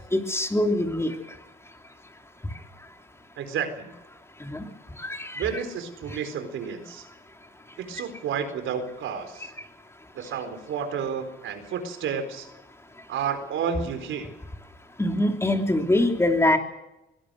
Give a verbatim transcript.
It's so unique. Exactly. Uh-huh. Venice is truly something else. It's so quiet without cars. The sound of water and footsteps are all you hear. Mhm. And the way the light